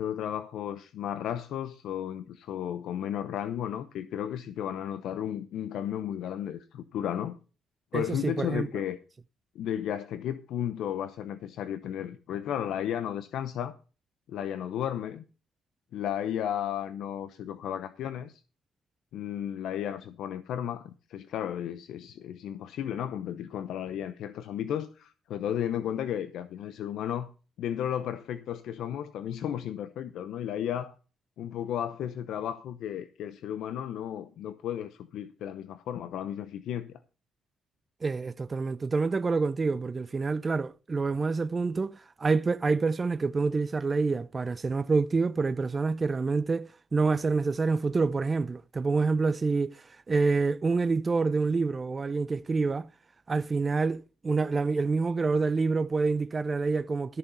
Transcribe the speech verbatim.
trabajos más rasos o incluso con menos rango, ¿no? Que creo que sí que van a notar un, un cambio muy grande de estructura, ¿no? Por el Eso sí, simple por hecho de ejemplo. que, Sí. de que hasta qué punto va a ser necesario tener, porque claro, la I A no descansa, la I A no duerme, la I A no se coge vacaciones, mm, la I A no se pone enferma. Entonces, claro, es, es, es imposible, ¿no? Competir contra la I A en ciertos ámbitos, sobre todo teniendo en cuenta que, que al final el ser humano, dentro de lo perfectos que somos, también somos imperfectos, ¿no? Y la I A un poco hace ese trabajo que, que el ser humano no, no puede suplir de la misma forma, con la misma eficiencia. Eh, es totalmente, totalmente de acuerdo contigo, porque al final, claro, lo vemos desde ese punto. Hay, pe- hay personas que pueden utilizar la I A para ser más productivas, pero hay personas que realmente no va a ser necesario en un futuro. Por ejemplo, te pongo un ejemplo así, eh, un editor de un libro o alguien que escriba, al final una- la el mismo creador del libro puede indicarle a la I A cómo